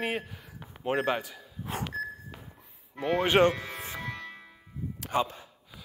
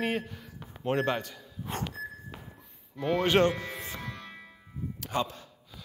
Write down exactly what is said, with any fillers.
Hier. Mooi naar buiten. Mooi zo. Hap.